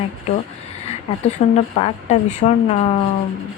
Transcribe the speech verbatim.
একটু এত সুন্দর পার্কটা ভীষণ